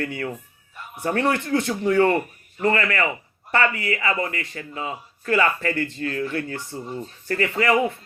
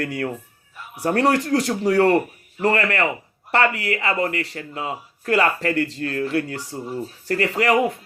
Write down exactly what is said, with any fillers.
Zami nous YouTube nous yo, nous remercions. Pas oublier abonner chaîne non, que la paix de Dieu règne sur vous. C'était frère Ouf.